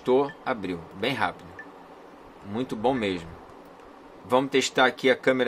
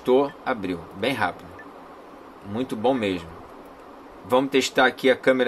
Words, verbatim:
Tô, abriu. Bem rápido. Muito bom mesmo. Vamos testar aqui a câmera